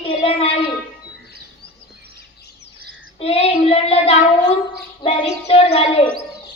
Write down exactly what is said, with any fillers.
केलं नाही. ते इंग्लंडला जाऊन बॅरिस्टर झाले.